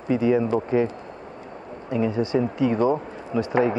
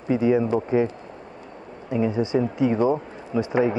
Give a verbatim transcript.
pidiendo que en ese sentido nuestra iglesia